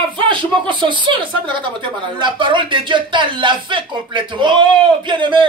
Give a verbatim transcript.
La parole de Dieu t'a lavé complètement. Oh, bien-aimé.